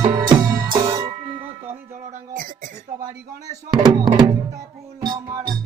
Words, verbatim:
जलडांग बाड़ी गणेश फूल मार